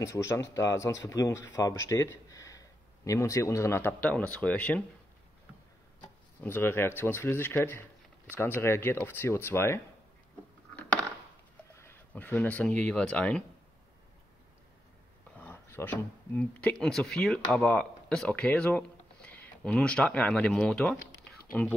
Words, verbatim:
Zustand, da sonst Verbrühungsgefahr besteht. Nehmen uns hier unseren Adapter und das Röhrchen, unsere Reaktionsflüssigkeit. Das Ganze reagiert auf C O zwei und füllen das dann hier jeweils ein. Das war schon ein Ticken zu viel, aber ist okay so. Und nun starten wir einmal den Motor und